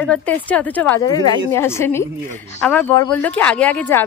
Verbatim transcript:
করতে এসছে, অথচ বাজারের ব্যাগ নিয়ে আসেনি। আমার বর বললো কি আগে আগে যাবে।